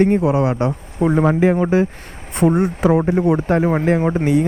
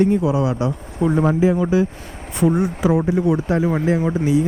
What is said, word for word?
കുറവാട്ടോ. Full വണ്ടി അങ്ങോട്ട് full throttle കൊടുത്താലും വണ്ടി അങ്ങോട്ട് നീങ്ങ